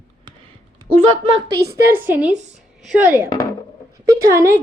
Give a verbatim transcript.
Uzatmak da isterseniz şöyle yapın. Bir tane